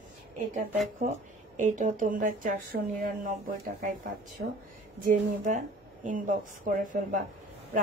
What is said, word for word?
এটা দেখো, এটা তোমরা চারশো নিরানব্বই টাকায় পাচ্ছ। যে নিবা ইনবক্স করে ফেলবা।